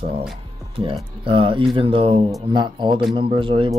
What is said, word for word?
So yeah, uh, even though not all the members are able